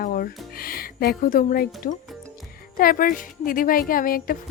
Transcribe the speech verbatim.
ওর, দেখো তোমরা একটু। তারপর দিদিভাইকে আমি একটা